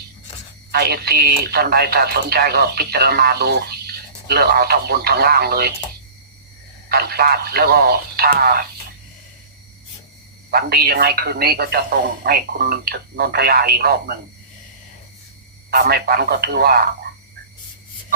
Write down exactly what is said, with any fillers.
ไอเอฟทีท่านใดถ้าสนใจก็พิจารณาดูเลือกเอาทำบนทางล่างเลยกันพลาดแล้วก็ถ้าวันดียังไงคืนนี้ก็จะตรงให้คุณนนทยาอีกรอบหนึ่งถ้าไม่ฝันก็ถือว่า